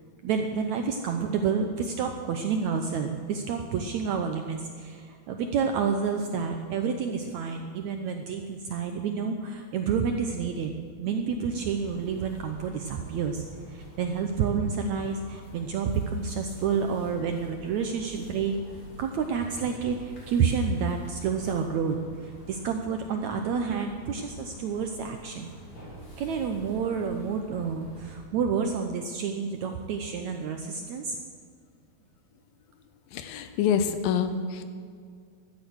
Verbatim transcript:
When, when life is comfortable, we stop questioning ourselves, we stop pushing our limits. Uh, we tell ourselves that everything is fine, even when deep inside we know improvement is needed. Many people change only when comfort disappears. When health problems arise, when job becomes stressful, or when a relationship breaks, comfort acts like a cushion that slows our growth. Discomfort, on the other hand, pushes us towards action. Can I know more, uh, more, uh, more words on this change, the adaptation, and the resistance? Yes, uh,